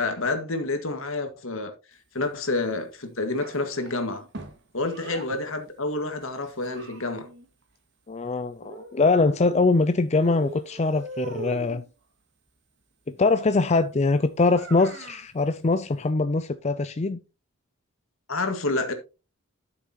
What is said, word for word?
باقدّم لقيته معايا في في نفس في التقديمات في نفس الجامعة، فقُلت حلو أدي حد أول واحد أعرفه يعني في الجامعة. آه، لأ أنا من ساعة أول ما جيت الجامعة ما كنتش أعرف غير كنت أعرف كذا حد، يعني كنت أعرف نصر، عارف نصر محمد نصر بتاع تشييد؟ عارفه لأ